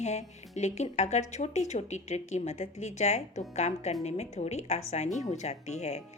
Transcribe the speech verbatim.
है, लेकिन अगर छोटी छोटी ट्रिक की मदद ली जाए तो काम करने में थोड़ी आसानी हो जाती है।